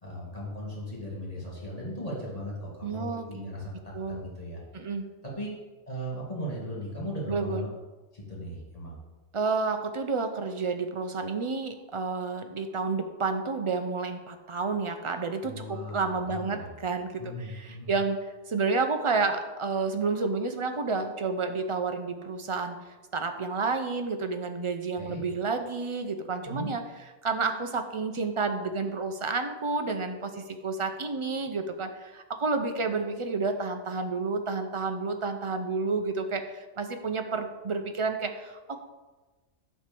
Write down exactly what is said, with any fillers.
eee, kamu konsumsi dari media sosial dan itu wajar banget kok kamu Oh lagi ngerasa gitu, ketakutan gitu ya. mhm. Tapi, eee, aku mau nanya dulu nih, kamu udah Boleh berapa boleh. lama di situ nih emang? Eee, aku tuh udah kerja di perusahaan ini, eee, di tahun depan tuh udah mulai empat tahun ya, Kak, dan itu cukup Wah, lama oke. banget kan gitu. Mhm mhm. Yang sebenarnya aku kayak, eee, sebelum-sebelumnya sebenarnya aku udah coba ditawarin di perusahaan startup yang lain gitu dengan gaji yang Oke. lebih lagi gitu kan. Cuman Mhm. ya karena aku saking cinta dengan perusahaanku, dengan posisiku saat ini gitu kan, aku lebih kayak berpikir, "Ya udah tahan-tahan dulu tahan-tahan dulu tahan-tahan dulu," gitu. Kayak masih punya per berpikiran kayak, "Oh"